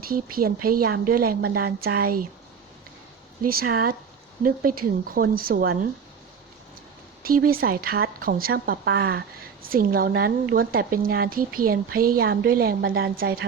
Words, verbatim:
ที่เพียรพยายามด้วยแรงบันดาลใจริชาร์ดนึกไปถึงคนสวนที่วิสัยทัศน์ของช่างประปาสิ่งเหล่านั้นล้วนแต่เป็นงานที่เพียรพยายามด้วยแรงบันดาลใจ